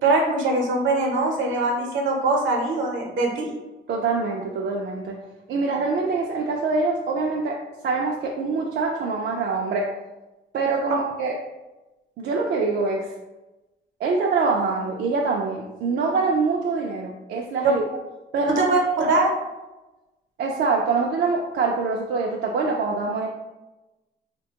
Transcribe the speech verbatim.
Pero hay muchas que son venenosas y le van diciendo cosas al hijo de, de ti. Totalmente, totalmente. Y mira, realmente en el caso de ellas, obviamente sabemos que un muchacho no amarra a hombre, pero como que yo lo que digo es, él está trabajando y ella también, no ganan mucho dinero, es la realidad. Pero no te puedes acordar. Exacto, nosotros tenemos cálculo los otros días, ¿tú te acuerdas cuando estábamos